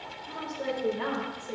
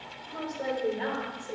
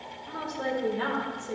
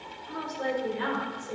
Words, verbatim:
"Most likely not," said